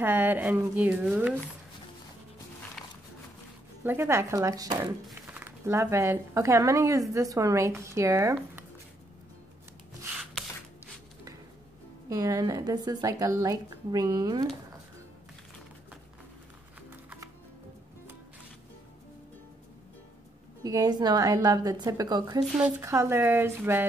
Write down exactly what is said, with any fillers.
ahead and use, look at that collection, love it. Okay, I'm gonna use this one right here, and this is like a light green. You guys know I love the typical Christmas colors, red,